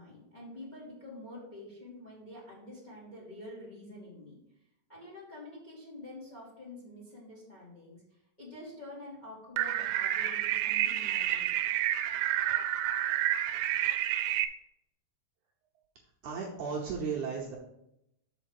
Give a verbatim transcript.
fine. And people become more patient when they understand the real reason in me. And you know, communication then softens misunderstandings. It just turns an awkward habit into something manageable. I also realized that